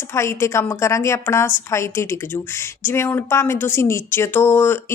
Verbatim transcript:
ਸਫਾਈ 'ਤੇ ਕੰਮ ਕਰਾਂਗੇ ਆਪਣਾ ਸਫਾਈ 'ਤੇ ਟਿਕ ਜੂ। ਜਿਵੇਂ ਹੁਣ ਭਾਵੇਂ ਤੁਸੀਂ ਨੀਚੇ ਤੋਂ